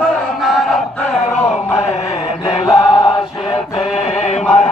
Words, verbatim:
न रब तेरो मैं दिलाश पे